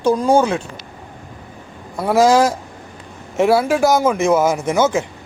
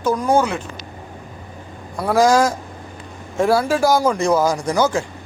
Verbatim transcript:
തൊണ്ണൂറ് ലിറ്റർ അങ്ങനെ രണ്ട് ടാങ്കുണ്ട് ഈ വാഹനത്തിന്. ഓക്കെ.